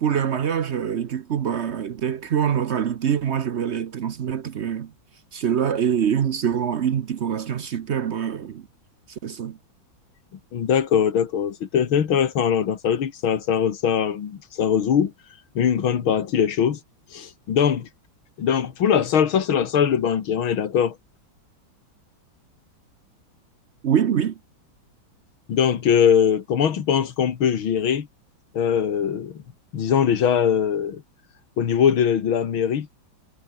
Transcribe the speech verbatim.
pour leur mariage. euh, Et du coup, bah, dès qu'on aura l'idée, moi, je vais les transmettre euh, cela et ils vous feront une décoration superbe. euh, C'est ça. D'accord, d'accord. C'est très intéressant. Alors, donc, ça veut dire que ça, ça, ça, ça résout une grande partie des choses. Donc, donc pour la salle, ça, c'est la salle de banquet, on est d'accord. Oui, oui. Donc, euh, comment tu penses qu'on peut gérer, euh, disons déjà, euh, au niveau de, de la mairie?